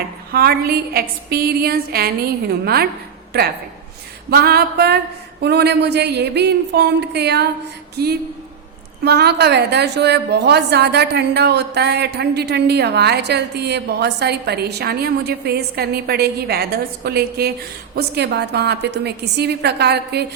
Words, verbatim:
hardly experienced any human traffic. वहाँ पर उन्होंने मुझे ये भी इन्फॉर्म्ड किया कि वहाँ का वेदर जो है बहुत ज़्यादा ठंडा होता है, ठंडी ठंडी हवाएं चलती है, बहुत सारी परेशानियाँ मुझे फेस करनी पड़ेगी वेदर्स को लेके। उसके बाद वहाँ पे तुम्हें किसी भी प्रकार के